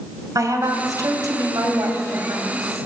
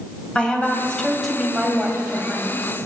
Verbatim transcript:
I have asked her to be my wife for my niece.